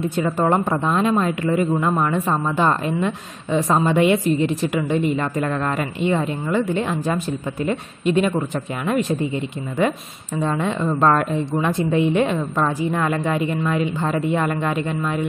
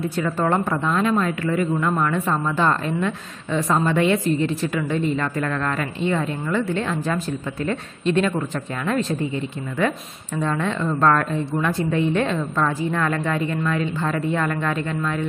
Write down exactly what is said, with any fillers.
ിടത്തോളം പ്രധാനമായിട്ടുള്ളൊരു ഗുണമാണ് സമത എന്ന് സമതയെ സ്വീകരിച്ചിട്ടുണ്ട് ലീലാതിലകകാരൻ. ഈ കാര്യങ്ങൾ ഇതിൽ അഞ്ചാം ശില്പത്തിൽ ഇതിനെക്കുറിച്ചൊക്കെയാണ് വിശദീകരിക്കുന്നത്. എന്താണ് ഗുണചിന്തയിൽ പ്രാചീന അലങ്കാരികന്മാരിൽ ഭാരതീയ അലങ്കാരികന്മാരിൽ